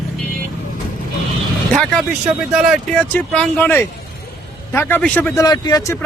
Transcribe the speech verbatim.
ঢাকা বিশ্ববিদ্যালয়ের টিএসসি প্রাঙ্গণে ঢাকা বিশ্ববিদ্যালয়ের টিএসসি